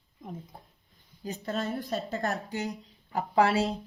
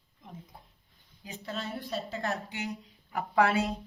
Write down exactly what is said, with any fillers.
ਆ ਦੇਖੋ ਇਸ ਤਰ੍ਹਾਂ ਇਹਨੂੰ ਸੈੱਟ ਕਰਕੇ ਆਪਾਂ ਨੇ